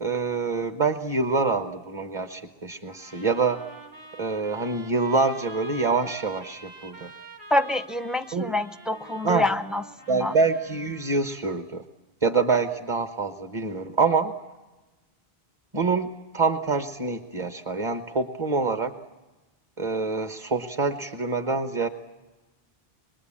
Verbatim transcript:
Eee, belki yıllar aldı bunun gerçekleşmesi ya da eee, hani yıllarca böyle yavaş yavaş yapıldı. Tabii ilmek ilmek dokundu Ha, yani bel- aslında. belki yüz yıl sürdü ya da belki daha fazla bilmiyorum ama bunun tam tersine ihtiyaç var. Yani toplum olarak eee, sosyal çürümeden ziyade